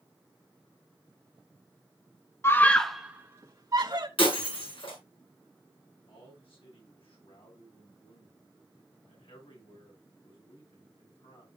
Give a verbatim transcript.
All the city was shrouded in gloom, and everywhere was weeping and crying.